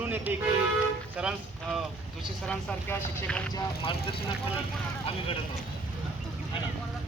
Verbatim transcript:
येते की सरां जोशी सरांसारख्या शिक्षकांच्या मार्गदर्शनाखाली आम्ही घडत आहोत.